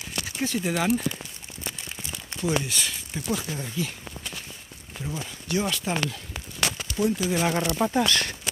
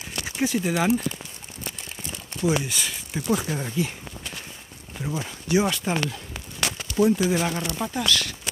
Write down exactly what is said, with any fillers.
que si te dan, pues te puedes quedar aquí. Pero bueno, yo hasta el puente de las Garrapatas